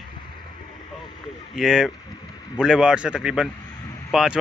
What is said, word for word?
ये बुलेवार्ड से तकरीबन पाँच